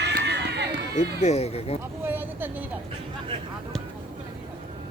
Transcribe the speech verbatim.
Ibig.